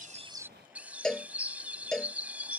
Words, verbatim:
(no speech)